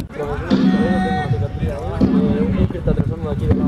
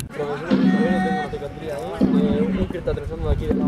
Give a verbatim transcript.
La persona que no tengo fotografía, yo creo que está transformando aquí de lado.